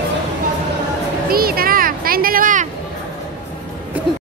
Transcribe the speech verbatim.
Si, tara, tayong dalawa.